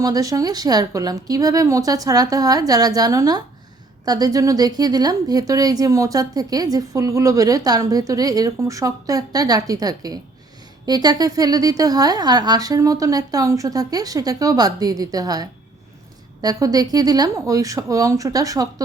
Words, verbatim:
তোমাদের সঙ্গে শেয়ার করলাম। কিভাবে মোচা ছাড়াতে হয় যারা জানো না তাদের জন্য দেখিয়ে দিলাম। ভেতরে এই যে মোচার থেকে যে ফুলগুলো বেরোয় তার ভেতরে এরকম শক্ত একটা ডাঁটি থাকে, এটাকে ফেলে দিতে হয়। আর আঁশের মতন একটা অংশ থাকে, সেটাকেও বাদ দিয়ে দিতে হয়। দেখো দেখিয়ে দিলাম, ওই অংশটা শক্ত